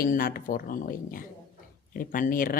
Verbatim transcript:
நாட்டு போடுறோன்னு வைங்க. இப்படி பண்ணிடுறேன்.